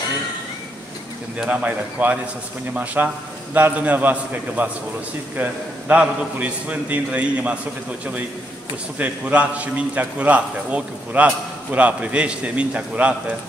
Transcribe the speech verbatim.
când era mai răcoare, să spunem așa, dar dumneavoastră cred că v-ați folosit, că darul Duhului Sfânt intră în inima, sufletul celui cu suflet curat și mintea curată, ochiul curat, curat privește, mintea curată,